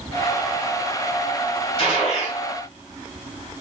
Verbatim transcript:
(no speech)